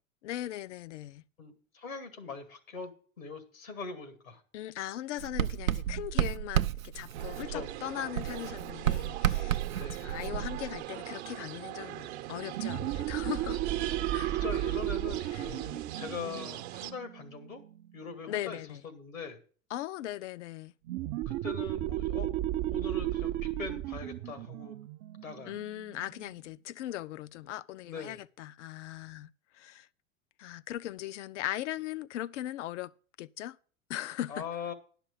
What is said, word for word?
네네네네. 좀 성향이 좀 많이 바뀌었네요. 생각해 보니까. 음, 아, 혼자서는 그냥 이제 큰 계획만 이렇게 잡고 그쵸. 훌쩍 떠나는 편이셨는데, 네. 그쵸. 아이와 함께 갈 때는 그렇게 가기는 좀 어렵죠, 아무래도. 진짜 예전에는 제가 한 달 반 정도 유럽에 혼자 네네네. 있었었는데 어, 네네네. 그때는 뭐 어 오늘은 그냥 빅벤 봐야겠다 하고 나가요. 음, 아, 그냥 이제 즉흥적으로 좀, 아, 오늘 이거 네네. 해야겠다. 아, 아, 그렇게 움직이셨는데, 아이랑은 그렇게는 어렵겠죠? 아